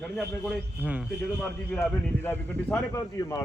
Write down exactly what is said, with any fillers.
ਖੜੀਆਂ ਆਪਣੇ ਕੋਲੇ ਤੇ ਜਦੋਂ ਮਰਜੀ ਵੀ ਆਵੇ ਨੀਲੀ ਦਾ ਵੀ ਗੱਡੀ ਸਾਰੇ ਪਹੁੰਚੀਏ ਮਾਲ